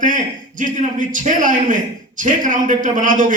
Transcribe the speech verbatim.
हैं। जिस दिन अपनी छह लाइन में छह क्राउन वेक्टर बना दोगे